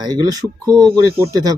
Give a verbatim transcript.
এগুলো সূক্ষ্ম করে করতে থাকুন।